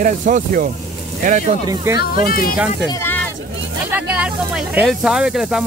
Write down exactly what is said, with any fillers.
Era el socio, era el contrincante. Él va a quedar como el rey. Él sabe que le estamos